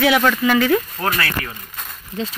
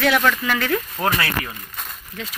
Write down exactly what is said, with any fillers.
ఎలా పడుతుందండి ఇది? ఫోర్ నైంటీ ఉంది. జస్ట్